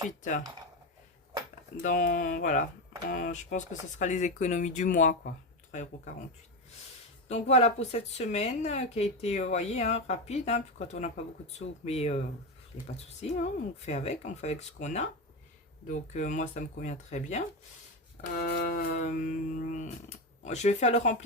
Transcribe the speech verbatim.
suite. Dans, voilà, euh, je pense que ce sera les économies du mois, quoi. trois euros quarante-huit. Donc voilà pour cette semaine euh, qui a été, vous voyez, hein, rapide. Hein, quand on n'a pas beaucoup de sous, mais il euh, n'y a pas de souci. Hein, on fait avec, on fait avec ce qu'on a. Donc euh, moi, ça me convient très bien. Euh, je vais faire le remplissage.